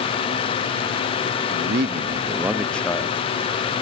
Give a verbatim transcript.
Leaving the beloved child.